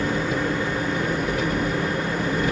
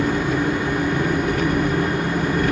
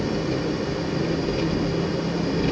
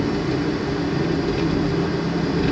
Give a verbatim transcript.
(no speech)